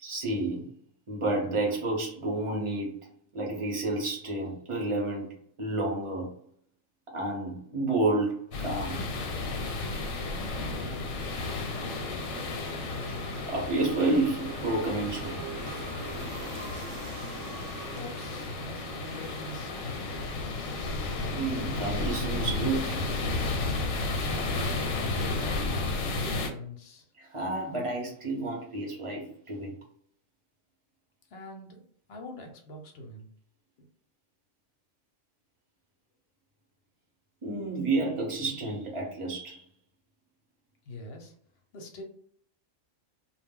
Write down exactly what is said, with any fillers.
See, but the Xbox don't need like resale stay relevant longer and bold calm. Uh, P S five Pro coming soon. Hmm, that is seems good. Ah, but I still want P S five to win. And I want Xbox to win. Hmm, we are consistent at least. Yes, the stick